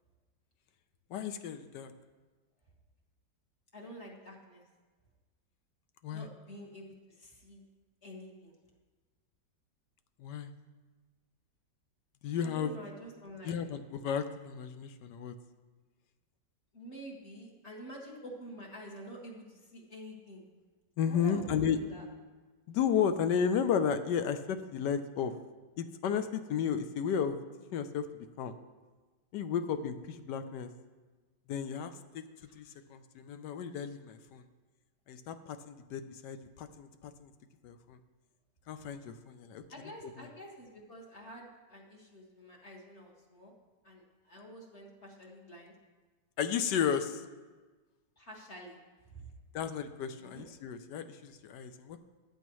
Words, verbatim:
Why are you scared of the dark? I don't like darkness. Why? Not being able to see anything. Why? Do you I don't know. I have just don't do you like have an it. overactive imagination or what? Maybe, and imagine opening my eyes and not able to see anything. What I Mm-hmm. will And do with that? they do what? And then remember that yeah, I slept the lights off. It's honestly to me, it's a way of teaching yourself to be calm. When you wake up in pitch blackness, then you have to take two, three seconds to remember where did I leave my phone? And you start patting the bed beside you, patting it, patting it, looking for your phone. You can't find your phone. You're like, I okay, no guess I problem. guess it's because I had an issues with my eyes when I was small, and I almost went partially blind. Are you serious? Partially. That's not the question. Are you serious? You had issues with your eyes. And what?